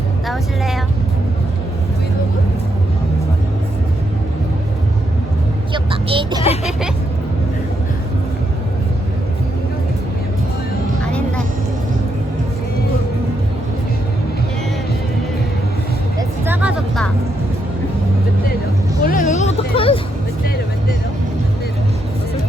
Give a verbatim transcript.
나오실래요? 귀엽다. 아닌데. 내 진짜 작아졌다. 몇 때려? 원래 이거부터 큰. 몇 때려? 몇 때려?